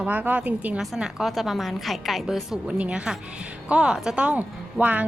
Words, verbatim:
แต่ว่าก็จริงๆลักษณะก็จะประมาณไข่ไก่เบอร์ศูนย์อย่างเงี้ยค่ะก็จะต้องวาง